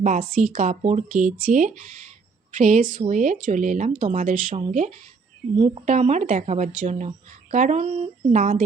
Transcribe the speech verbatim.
বাসি কাপড় কেচে ফ্রেশ হয়ে চলে এলাম তোমাদের সঙ্গে মুখটা আমার দেখাবার জন্য, কারণ না